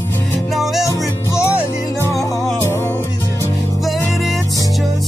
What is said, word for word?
Now everybody knows, but it's just